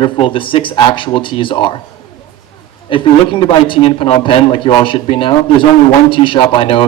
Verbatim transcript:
wonderful the six actual teas are. If you're looking to buy tea in Phnom Penh, like you all should be now, there's only one tea shop I know